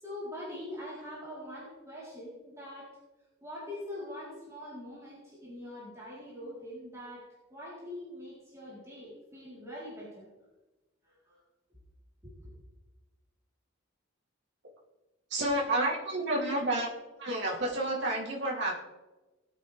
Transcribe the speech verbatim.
So, buddy, I have a one question that what is the one small moment in your daily routine that quietly makes your day feel very better? So I think, you know, that, you know, first of all, thank you for having